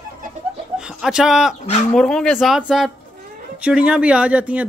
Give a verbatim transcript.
अच्छा, मुर्गों के साथ साथ चिड़ियाँ भी आ जाती हैं